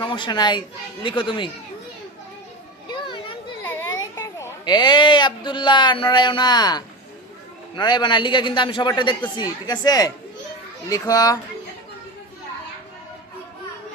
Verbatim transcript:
সমস্যা নাই, লিখো তুমি। এই আব্দুল্লাহ নড়াইও না, নড়াইবা না, লিখা কিন্তু আমি সবারটা দেখতেছি, ঠিক আছে? লিখো।